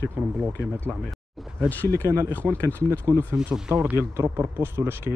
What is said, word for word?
تيكون بلوكي ما يطلع ما. هادشي اللي كاين الاخوان، كنتمنى تكونوا فهمتوا الدور ديال الدروبر بوست ولا اش